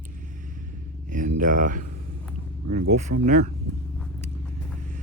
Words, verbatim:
And uh, we're going to go from there.